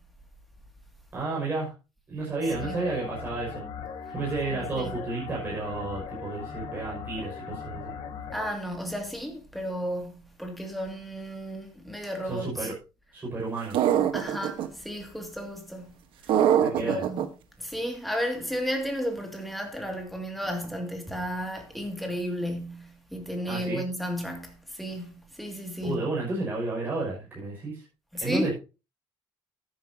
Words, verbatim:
Ah, mirá. No sabía, no sabía que pasaba eso. Yo pensé que era todo futurista, pero tipo que se pegaban tiros y cosas así. Ah, no, o sea, sí, pero porque son medio Son robots. super, superhumanos. Ajá, sí, justo, justo. Genial. Pero sí, a ver, si un día tienes oportunidad, te la recomiendo bastante. Está increíble y Ah, tiene buen sí. soundtrack. Sí, sí, sí, Uh, de sí. una, entonces la voy a ver ahora, ¿qué me decís? ¿En Sí, dónde?